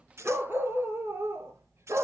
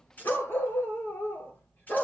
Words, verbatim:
(no speech)